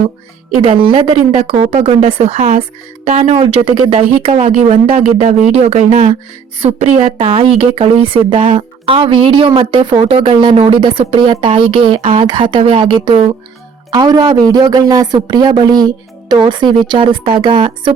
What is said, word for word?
ಇದೆಲ್ಲದರಿಂದ ಕೋಪಗೊಂಡ ಸುಹಾಸ್ ತಾನು ಅವ್ರ ಜೊತೆಗೆ ದೈಹಿಕವಾಗಿ ಒಂದಾಗಿದ್ದ ವಿಡಿಯೋಗಳನ್ನ ಸುಪ್ರಿಯಾ ತಾಯಿಗೆ ಕಳುಹಿಸಿದ್ದ. ಆ ವಿಡಿಯೋ ಮತ್ತೆ ಫೋಟೋಗಳನ್ನ ನೋಡಿದ ಸುಪ್ರಿಯಾ ತಾಯಿಗೆ ಆಘಾತವೇ ಆಗಿತ್ತು. ಅವರು ಆ ವಿಡಿಯೋಗಳನ್ನ ಸುಪ್ರಿಯಾ ಬಳಿ ತೋರಿಸಿ ವಿಚಾರಿಸಿದಾಗ